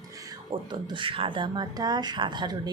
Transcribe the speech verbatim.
অত্যন্ত সাদামাটা সাধারণ